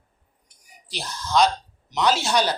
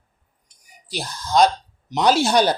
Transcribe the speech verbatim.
कि हाल माली हालत